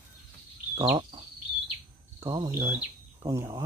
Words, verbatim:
Có, có mọi người, con nhỏ.